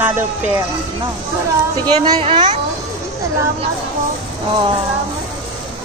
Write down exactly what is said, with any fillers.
Nalo pera, no? Sige, Nay, ah? Salamat po. Oh.